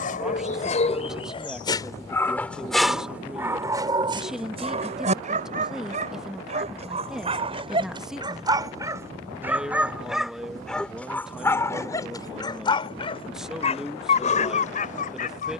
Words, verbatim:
Partial difficulties in accessing the gift to the place of need. It should indeed be difficult to please if an apartment like this did not suit me. Layer upon layer, one tiny particle upon another, and so loose and light that it fit